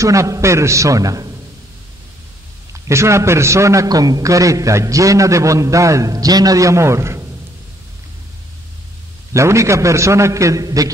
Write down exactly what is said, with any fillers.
es una persona. Es una persona concreta, llena de bondad, llena de amor. La única persona que, de